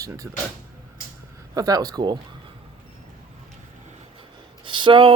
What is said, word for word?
into the. I thought that was cool. So.